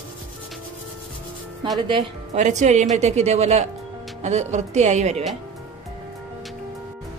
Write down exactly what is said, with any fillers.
എന്നാലിത് ഉരച്ച് കഴിയുമ്പോഴത്തേക്ക് ഇതേപോലെ അത് വൃത്തിയായി വരുവേ.